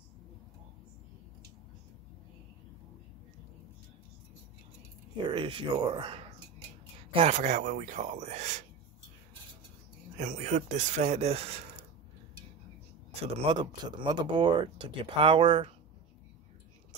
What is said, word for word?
Here is your, God, I forgot what we call this. And we hook this fan this to the mother to the motherboard to get power.